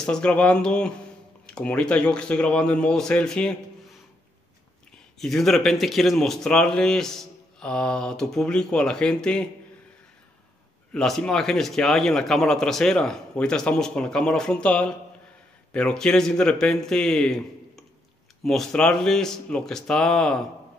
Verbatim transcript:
Estás grabando, como ahorita yo que estoy grabando en modo selfie, y de repente quieres mostrarles a tu público, a la gente, las imágenes que hay en la cámara trasera. Ahorita estamos con la cámara frontal, pero quieres de repente mostrarles lo que está